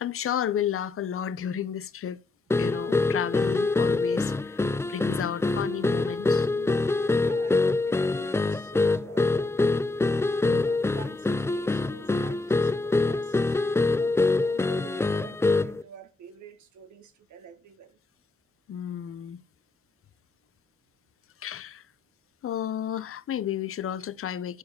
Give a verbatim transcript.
I'm sure we'll laugh a lot during this trip. You know, travel always brings out funny moments. Yeah, it's just uh, fun situations and just hilarious uh, that turn into our favorite stories to tell everyone. Hmm. Uh, maybe we should also try waking